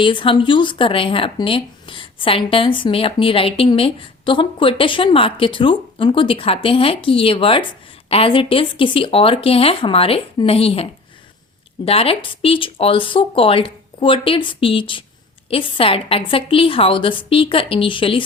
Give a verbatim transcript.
हम यूज कर रहे हैं अपने सेंटेंस में, अपनी राइटिंग में, तो हम क्वोटेशन मार्क के थ्रू उनको दिखाते हैं कि ये वर्ड्स एज इट इज किसी और के हैं, हमारे नहीं है। Direct speech also called quoted speech is said exactly how the speaker initially